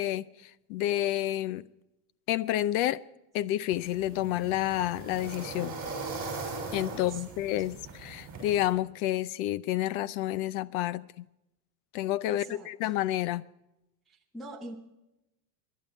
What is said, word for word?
de, de emprender es difícil de tomar la, la decisión. Entonces, digamos que sí, tienes razón en esa parte. Tengo que verlo de esa Exacto. manera. No, y